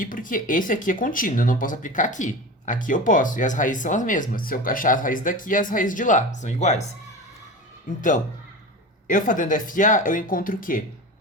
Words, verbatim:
porque esse aqui é contínuo, eu não posso aplicar aqui. Aqui eu posso, e as raízes são as mesmas. Se eu achar as raízes daqui, as raízes de lá são iguais. Então, eu fazendo F A, eu encontro o quê?